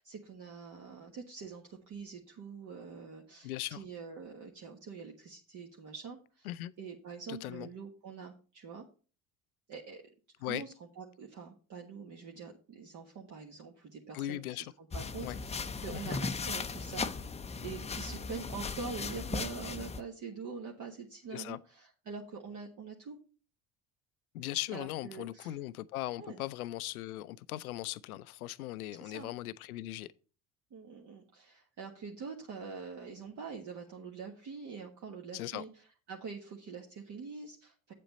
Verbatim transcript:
C'est qu'on a tu sais toutes ces entreprises et tout, heu, Bien sûr. qui, heu, qui a tu sais où il y a l'électricité et tout machin Mmh mh. et par exemple, heu, Totalement. l'eau qu'on a, tu vois? Et et t nous on Ouais. se rend pas enfin pas nous, mais je veux dire les enfants par exemple ou des Oui, oui, personnes bien qui se sûr. rendent pas compte Ouais. qu'on a accès à tout ça et qui se plaignent encore de dire: «Bah, on n'a pas assez d'eau, on n'a pas assez de ci, C'est nin nin», ça. alors qu'on a on a tout. Bien sûr, Alors non, que pour le coup, nous, on peut pas on peut ouais. pas vraiment se on peut pas vraiment se plaindre. Franchement, on est C'est on est ça. vraiment des privilégiés. Mmh mh, mmh. Alors que d'autres, heu, ils ont pas, ils doivent attendre l'eau de la pluie et encore l'eau de la C'est ça. pluie, après il faut qu'ils la stérilisent. Enfin